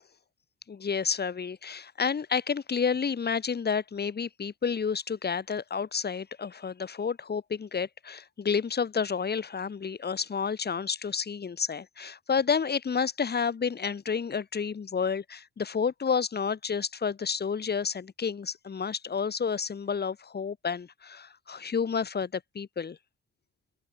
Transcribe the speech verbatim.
Yes, Ravi. And I can clearly imagine that maybe people used to gather outside of uh, the fort hoping get glimpse of the royal family or small chance to see inside. For them it must have been entering a dream world. The fort was not just for the soldiers and kings, must also a symbol of hope and humor for the people.